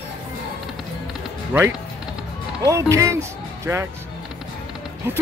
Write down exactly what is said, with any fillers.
Right? Oh, kings! Jacks.